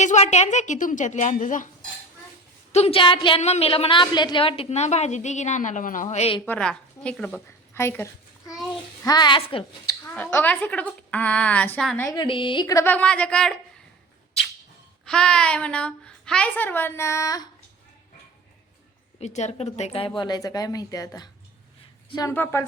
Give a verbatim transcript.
तीच वाटी आणजा की तुमच्यातली आणजा जा. तुमच्या आतली आणि मम्मीला म्हणा आपल्यातल्या वाटीत ना भाजी दे की नानाला म्हणा. ए परा इकडं बघ. हाय कर. हाय आज कर. अगास इकडं बघ. हा छान आहे गडी. इकडं बघ माझ्याकड. हाय म्हणा. हाय सर्वांना. विचार करते काय बोलायचं काय माहिती आता. शान पप्पाला